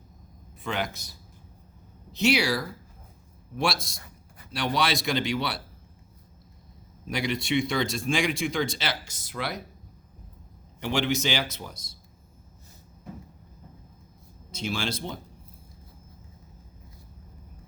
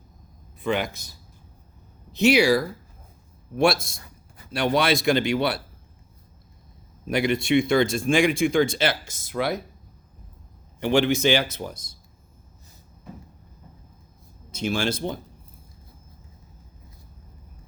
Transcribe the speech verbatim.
for x. Here, what's, now y is going to be what? Negative two thirds. It's negative two thirds x, right? And what did we say x was? T minus one.